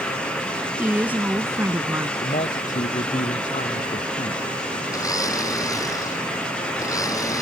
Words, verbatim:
He is an old friend of mine. A multitude will be inside of the feet.